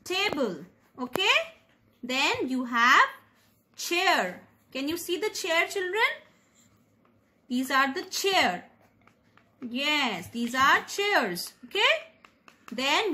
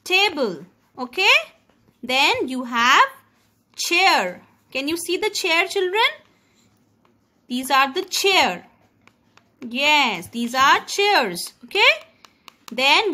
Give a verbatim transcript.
table. Okay. Then you have chair. Can you see the chair, children? These are the chair. Yes, these are chairs. Okay. Then